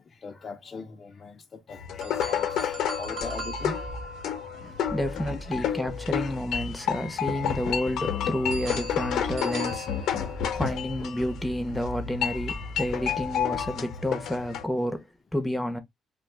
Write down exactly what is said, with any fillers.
The capturing moments, the textures, how the editing. Definitely capturing moments, uh, seeing the world through a different uh, lens, finding beauty in the ordinary. The editing was a bit of a core, to be honest.